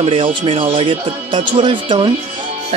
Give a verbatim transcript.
somebody else may not like it, but that's what I've done.